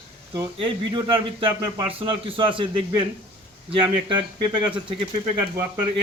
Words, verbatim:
তো এই ভিডিওটার ভিতরে আপনার পার্সোনাল কিছু আছে, দেখবেন যে আমি একটা পেঁপে গাছের থেকে পেঁপে কাটবো। আপনার